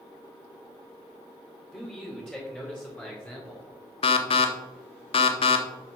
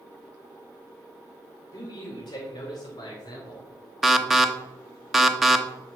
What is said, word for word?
Do you take notice of my example?